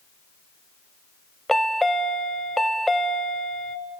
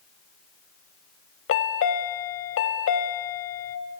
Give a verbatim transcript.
(no speech)